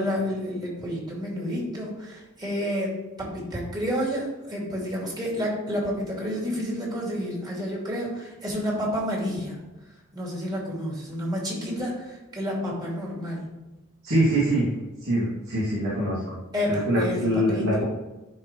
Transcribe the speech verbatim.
El, el pollito menudito, eh, papita criolla, eh, pues digamos que la, la papita criolla es difícil de conseguir allá, yo creo. Es una papa amarilla, no sé si la conoces, una más chiquita que la papa normal. Sí, sí, sí, sí, sí, sí, la conozco. Eh, La, la, la, la,